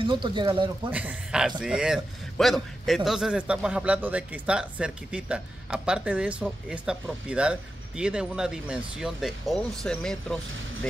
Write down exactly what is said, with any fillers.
minutos llega al aeropuerto. Así es. Bueno, entonces estamos hablando de que está cerquitita. Aparte de eso, esta propiedad tiene una dimensión de once metros de